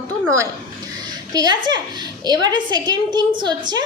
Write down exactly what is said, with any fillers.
মতো নয়, ঠিক আছে। এবারে সেকেন্ড থিংস হচ্ছে